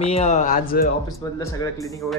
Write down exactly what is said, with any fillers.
मी आज ऑफिस मधलं सगळं क्लिनिंग वगैरे